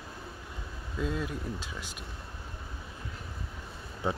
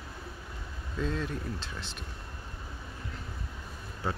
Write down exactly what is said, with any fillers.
Very interesting.